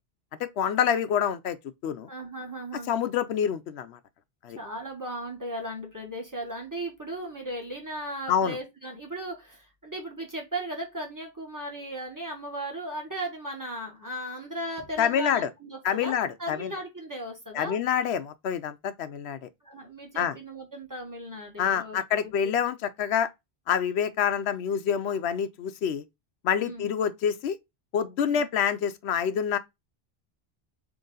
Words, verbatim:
అంటే కొండలవి కూడా ఉంటాయి చుట్టూను. ఆ ఆహాహాహా! సముద్రపు నీరు ఉంటుందనమాట అక్కడ. అది. చాలా బావుంటాయి అలాంటి ప్రదేశాలు. అంటే ఇప్పుడు మీరు ఎళ్ళిన అవును. ప్లేస్ గాని ఇప్పుడు అంటే ఇప్పుడు మీరు చెప్పారు గదా! కన్యాకుమారి అని అమ్మవారు అంటే అది మన ఆహ్, ఆంధ్ర, తెలంగాణ తమిళనాడు. కిందొస్తదా? తమిళనాడు. తమిళ్ తమిళనాడు కిందే వస్తదా? తమిళనాడే. మొత్తం ఇదంతా తమిళనాడే. ఆహా! మీరు ఆ! చెప్పింది మొత్తం తమిళనాడే. ఆ! ఓకే. అక్కడికి ఓకే. వెళ్ళాము చక్కగా ఆ వివేకానంద మ్యూజియము ఇవన్నీ చూసి, మళ్ళీ హ్మ్. తిరిగొచ్చేసి పొద్దున్నే ప్లాన్ చేసుకున్నాం. ఐదున్నర